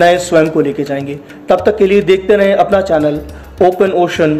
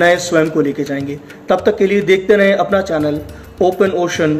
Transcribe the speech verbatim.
नए स्वयं को लेके जाएंगे। तब तक के लिए देखते रहें अपना चैनल ओपन ओशन